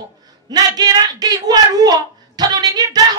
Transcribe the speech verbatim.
Na gira geigua ruo tondu ni ni ndaho